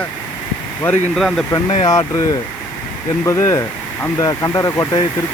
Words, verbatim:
வருகின்ற அந்த பெண்ணை ஆற்று என்பது அந்த கண்டரக்கோட்டை திரு